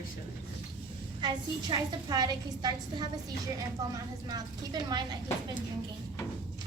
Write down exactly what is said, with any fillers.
As he tries the product, he starts to have a seizure and foam out his mouth. Keep in mind that he's been drinking.